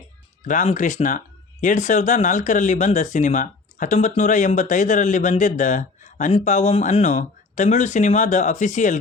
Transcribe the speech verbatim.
ರಾಮಕೃಷ್ಣ ಎರಡು ಸಾವಿರದ ನಾಲ್ಕರಲ್ಲಿ ಬಂದ ಸಿನಿಮಾ. ಹತ್ತೊಂಬತ್ತು ನೂರ ಎಂಬತ್ತೈದರಲ್ಲಿ ಬಂದಿದ್ದ ಅನ್ಪಾವಮ್ ಅನ್ನೋ ತಮಿಳು ಸಿನಿಮಾದ ಅಫಿಸಿಯಲ್